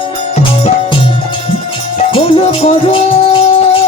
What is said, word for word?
হলো করে